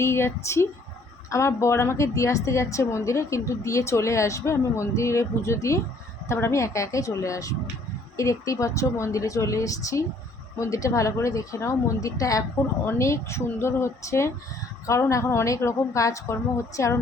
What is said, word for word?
দিয়ে যাচ্ছি। আমার বর আমাকে দিয়ে আসতে যাচ্ছে মন্দিরে, কিন্তু দিয়ে চলে আসবে। আমি মন্দিরে পুজো দিয়ে তারপর আমি একা একাই চলে আসবো। এই দেখতেই পাচ্ছ মন্দিরে চলে এসেছি। মন্দিরটা ভালো করে দেখে নাও। মন্দিরটা এখন অনেক সুন্দর হচ্ছে, কারণ এখন অনেক রকম কাজকর্ম হচ্ছে। আরও